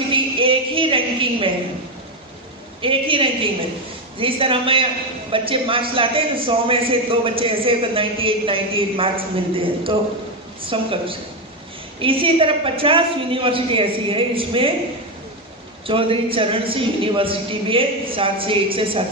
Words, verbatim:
एक ही रैंकिंग में है, एक ही रैंकिंग में। जिस तरह में बच्चे मार्क्स लाते हैं, सौ में से दो बच्चे ऐसे अट्ठानवे अट्ठानवे मार्क्स मिलते हैं तो समकक्ष। इसी तरह पचास यूनिवर्सिटी ऐसी है, इसमें चौधरी चरण सिंह यूनिवर्सिटी भी है, सात से एक से सात